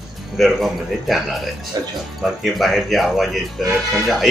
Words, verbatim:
गर्भामध्ये जाणार आहे. अच्छा. बाकी बाहेर जे आवाज येत म्हणजे